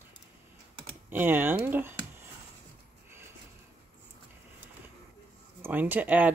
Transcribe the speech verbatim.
And I'm going to add